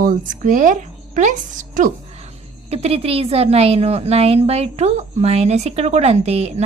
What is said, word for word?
whole square plus two. three threes are nine, nine by two minus ఇక్కడ కూడా అంతే